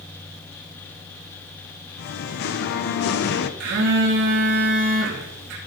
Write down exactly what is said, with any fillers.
(no speech)